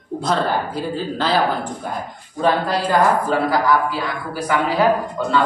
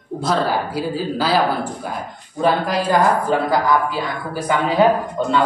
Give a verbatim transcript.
उभर रहा है, धीरे धीरे नया बन चुका है। पुराना ही रहा, पुराना आपकी आंखों के सामने है और